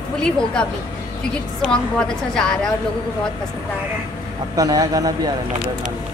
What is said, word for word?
Fully होगा भी, क्योंकि सॉन्ग बहुत अच्छा जा रहा है और लोगों को बहुत पसंद आ रहा है। आपका नया गाना भी आ रहा है नजर ना